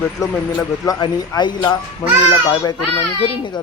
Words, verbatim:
भेटलो मम्मीला भेटलो आणि आईला मम्मीला बाय बाय करून आम्ही घरी निघालो.